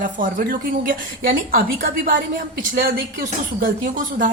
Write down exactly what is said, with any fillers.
forward looking हो गया, यानी अभी का भी बारे में हम पिछले देख के उसको गलतियों को सुधार